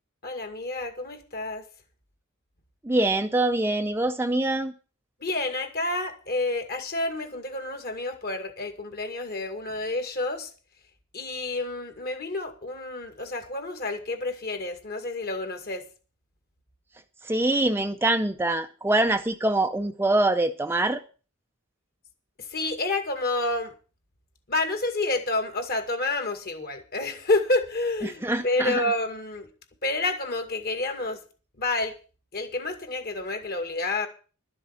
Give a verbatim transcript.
Hola amiga, ¿cómo estás? Bien, todo bien. ¿Y vos, amiga? Bien, acá eh, ayer me junté con unos amigos por el cumpleaños de uno de ellos y mm, me vino un, o sea, jugamos al ¿qué prefieres? No sé si lo conoces. Sí, me encanta. ¿Jugaron así como un juego de tomar? Sí, era como, va, no sé si de tom, o sea, tomábamos igual, pero, mm, pero era como que queríamos, va, el, el que más tenía que tomar que lo obligaba.